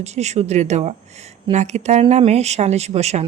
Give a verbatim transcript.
শুধরে দেওয়া, নাকি তার নামে সালিশ বসানো।